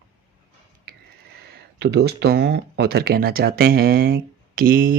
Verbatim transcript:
तो दोस्तों ऑथर कहना चाहते हैं कि